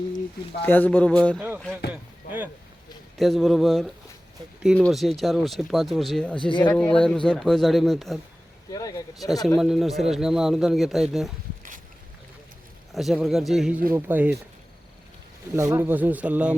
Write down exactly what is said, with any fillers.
त्याचबरोबर त्याचबरोबर तीन वर्षे, चार वर्षे, पाच वर्षे असे सर्व वयानुसार फळझाडे मिळतात. शासन मान्य नर्सरी असल्यामुळे अनुदान घेता येतं. अशा प्रकारची ही जी रोपं आहेत लागवडीपासून सल्ला